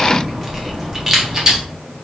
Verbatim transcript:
(no speech)